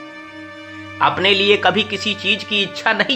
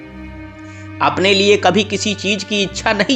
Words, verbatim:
अपने लिए कभी किसी चीज की इच्छा नहीं